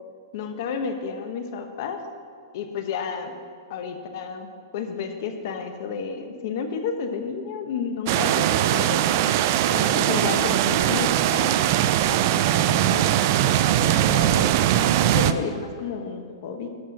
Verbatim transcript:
Nunca me metieron mis papás y pues ya ahorita pues ves que está eso de si no empiezas desde niño, nunca vas a observar como es más como un hobby.